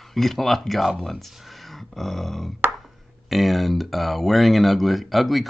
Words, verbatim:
We get a lot of goblins. Um, and uh, wearing an ugly, ugly